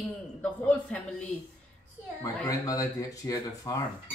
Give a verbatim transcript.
The whole family. My grandmother, she had a farm.